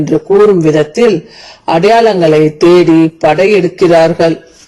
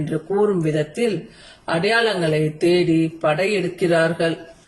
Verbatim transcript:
என்று கூறும் விதத்தில் அடையாளங்களை தேடி படையெடுக்கிறார்கள்.